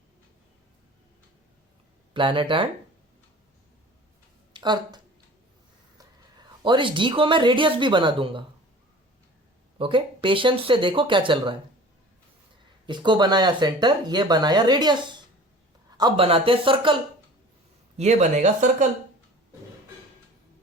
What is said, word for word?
Planet and earth. और इस D को मैं रेडियस भी बना दूंगा। ओके, पेशेंस से देखो क्या चल रहा है। इसको बनाया सेंटर, ये बनाया रेडियस। अब बनाते हैं सर्कल, ये बनेगा सर्कल।